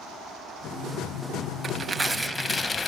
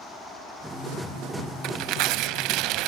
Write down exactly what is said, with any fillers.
(no speech)